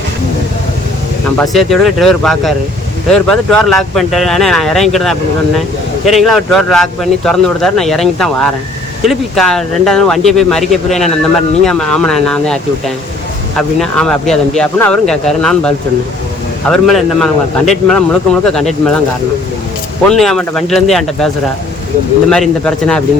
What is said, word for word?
நான் பஸ் ஏற்றி விட டிரைவர் பார்க்காரு. டிரைவர் பார்த்து டோர் லாக் பண்ணிட்டாரு. ஆனால் நான் இறங்கிக்கிட்டேன் அப்படின்னு சொன்னேன். சரிங்களா, அவர் டோர் லாக் பண்ணி திறந்து விடுதாரு. நான் இறங்கி தான் வரேன். திருப்பி கா ரெண்டாவது வண்டியை போய் மறிக்க போய் நான் அந்த மாதிரி நீங்கள் ஆமாண்ணா நான் தான் ஏற்றி விட்டேன் அப்படின்னா ஆமாம் அப்படியா தம்பி அப்படின்னு அவரும் கேட்காரு. நான் பதில் சொன்னேன். அவர் மேலே இந்த மாதிரி கண்டக்டர் மேலே முழுக்க முழுக்க கண்டக்டர் மேலே தான் காரணம். பொண்ணு என்கிட்ட வண்டியிலேருந்து என்கிட்ட பேசுகிறா இந்த மாதிரி இந்த பிரச்சனை அப்படின்னு.